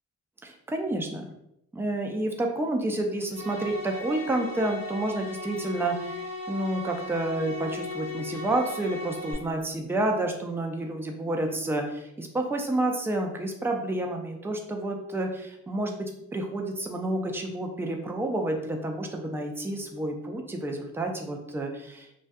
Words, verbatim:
Конечно. Э, и в таком вот, если если смотреть такой контент, то можно действительно, ну, как-то почувствовать мотивацию или просто узнать себя, да, что многие люди борются и с плохой самооценкой, и с проблемами. И то, что вот, э, может быть, приходится много чего перепробовать для того, чтобы найти свой путь и в результате вот, э